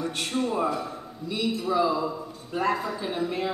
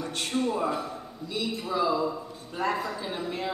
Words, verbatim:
mature Negro, Black African American